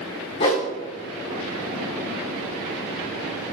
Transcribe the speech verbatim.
(no speech)